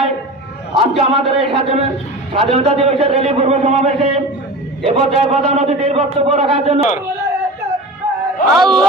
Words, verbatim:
আজকে আমাদের এই স্বাধীনতা দিবসের র্যালি পূর্ব সমাবেশে এ পর্যায়ে প্রধান অতিথির বক্তব্য রাখার জন্য